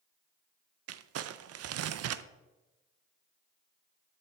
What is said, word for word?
(no speech)